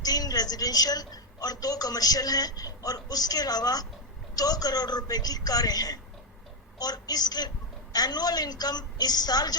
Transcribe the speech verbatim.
तीन रेजिडेंशियल और दो कमर्शियल हैं और उसके अलावा दो करोड़ रुपए की कारें हैं और इसके एनुअल इनकम इस साल जो